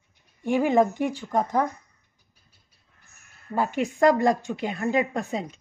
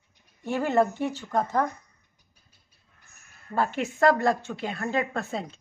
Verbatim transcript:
ये भी लग ही चुका था, बाकी सब लग चुके हैं हंड्रेड परसेंट।